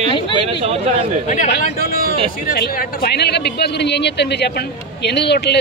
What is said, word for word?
Final గా big boss గురించి ఏం చెప్తారు మీరు చెప్పండి, ఎందుకు చూడలేదు?